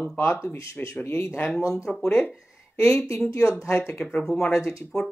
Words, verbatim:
পাদ বিশ্বেশ্বর। এই ধ্যান মন্ত্র পড়ে এই তিনটি অধ্যায় থেকে প্রভু মহারাজ যেটি পড়তে